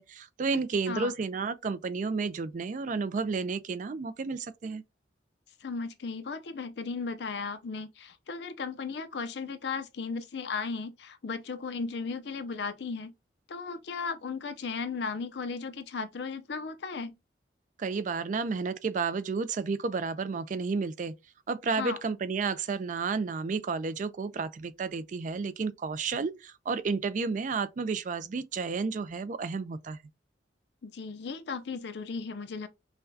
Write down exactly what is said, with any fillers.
तो इन केंद्रों अच्छा। से ना कंपनियों में जुड़ने और अनुभव लेने के ना मौके मिल सकते हैं। समझ गई। बहुत ही बेहतरीन बताया आपने। तो अगर कंपनियां कौशल विकास केंद्र से आए बच्चों को इंटरव्यू के लिए बुलाती हैं, तो क्या उनका चयन नामी कॉलेजों के छात्रों जितना होता है? कई बार ना मेहनत के बावजूद सभी को बराबर मौके नहीं मिलते और प्राइवेट हाँ। कंपनियां अक्सर ना नामी कॉलेजों को प्राथमिकता देती है, लेकिन कौशल और इंटरव्यू में आत्मविश्वास भी चयन जो है वो अहम होता है। जी, ये काफी जरूरी है मुझे लगता है।